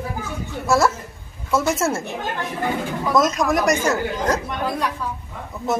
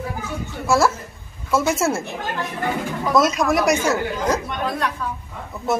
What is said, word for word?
পালা কল পাইছা নাই? কল খাবলৈ পাইছা? কল নাখাওঁ।